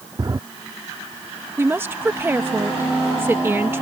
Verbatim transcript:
We must prepare for it, said Anne.